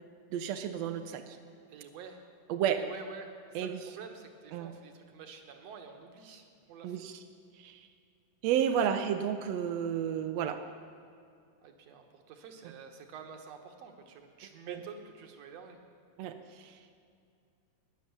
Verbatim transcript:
de chercher dans un autre sac. Et ouais, et Ouais, ouais, ouais, ça et le oui. problème, c'est que des fois, Mmh. on fait des trucs machinalement et on oublie qu'on l'a fait. Oui. Et voilà et donc heu, voilà. Ah et puis un portefeuille, Mmh. c'est c'est quand même assez important, quoi. Tu tu Mmh. m'étonnes que tu sois énervé. Ouais.